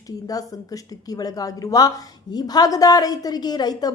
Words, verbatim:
ದೃಷ್ಟಿಯಿಂದ ಸಂಕಷ್ಟಕ್ಕೆ ಒಳಗಾಗಿರುವ ಈ ಭಾಗದ ರೈತರಿಗೆ ರೈತ